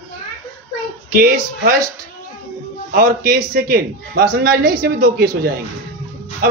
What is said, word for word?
Case first और case second, बात समझ में आ रही है? इसमें भी दो केस हो जाएंगे।